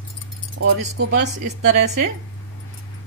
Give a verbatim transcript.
और इसको बस इस तरह से